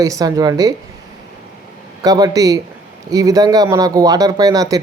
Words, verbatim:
ఇస్తాను చూడండి. కాబట్టి ఈ విధంగా మనకు వాటర్ పైన